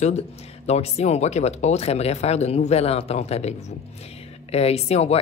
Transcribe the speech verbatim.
Donc ici, on voit que votre autre aimerait faire de nouvelles ententes avec vous. Euh, ici, on voit